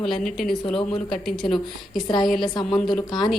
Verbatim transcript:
లన్నిటిని సొలొమోను కట్టించెను. ఇశ్రాయేళ్ల సంబంధులు కాని